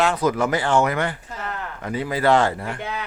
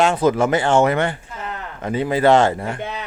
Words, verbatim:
ล่างสุดเราไม่เอาใช่ไหมค่ะอันนี้ไม่ได้นะ